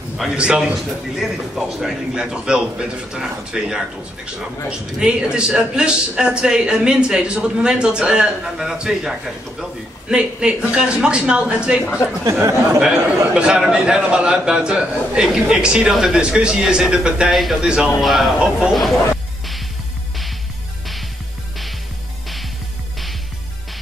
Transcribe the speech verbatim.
Maar die, leerlings, die leerlingengetalstijging leidt toch wel met een vertraging van twee jaar tot extra kosten? Nee, het is uh, plus uh, twee, uh, min twee. Dus op het moment dat... Uh, ja, na, na twee jaar krijg je toch wel die... Nee, nee, dan krijgen ze maximaal uh, twee procent. Nee, we gaan hem niet helemaal uitbuiten. Ik, ik zie dat er discussie is in de partij, dat is al uh, hoopvol.